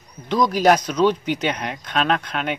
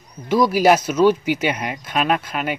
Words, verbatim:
दो गिलास रोज पीते हैं खाना खाने